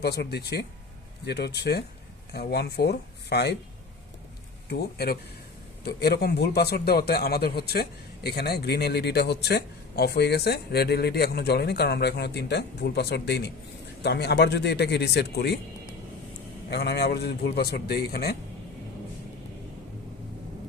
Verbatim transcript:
Password দিচ্ছি যেটা হচ্ছে ওয়ান ফোর ফাইভ টু এরকম। তো এরকম ভুল পাসওয়ার্ড দেওয়াতে আমাদের হচ্ছে এখানে গ্রিন এলইডিটা হচ্ছে অফ হয়ে গেছে, রেড এলইডি এখনো জ্বলেনি কারণ আমরা এখনো তিনটা ভুল পাসওয়ার্ড দেইনি। তো আমি আবার যদি এটাকে রিসেট করি, এখন আমি আবার যদি ভুল পাসওয়ার্ড দেই এখানে,